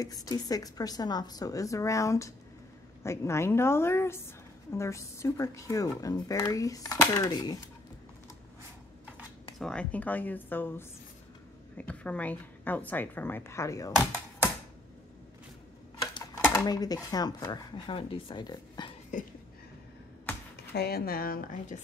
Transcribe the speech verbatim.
sixty-six percent off, so it was around like nine dollars. And they're super cute and very sturdy. So I think I'll use those like for my outside for my patio. Or maybe the camper. I haven't decided. Okay, and then I just